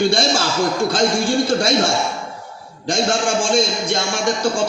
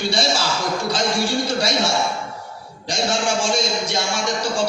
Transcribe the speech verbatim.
দেয় বা আপু একটু খাই, দুইজনই তো ড্রাইভার। ড্রাইভাররা বলে যে আমাদের তো কত